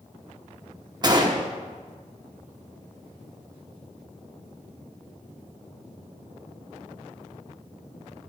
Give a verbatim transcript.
(no speech)